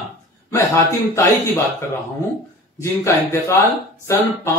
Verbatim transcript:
मैं हातिम ताई की बात कर रहा हूं, जिनका इंतकाल सन